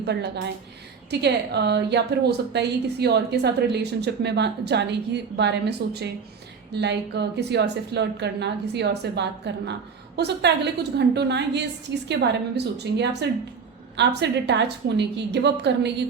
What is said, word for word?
पर लगाएं, ठीक है, या फिर हो सकता है ये किसी और के साथ रिलेशनशिप में जाने की बारे में सोचें, लाइक किसी और से फ्लर्ट करना, किसी और से बात करना। हो सकता है अगले कुछ घंटों ना ये इस चीज़ के बारे में भी सोचेंगे, आपसे आपसे डिटैच होने की, गिव अप करने की